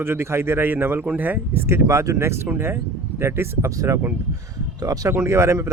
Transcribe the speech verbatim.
तो जो दिखाई दे रहा है ये नवल कुंड है। इसके बाद जो नेक्स्ट कुंड है दैट इज़ अप्सरा कुंड। तो अप्सरा कुंड के बारे में